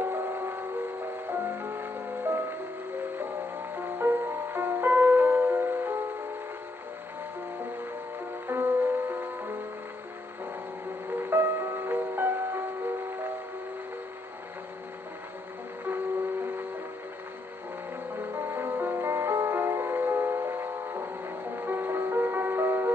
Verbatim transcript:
(no speech)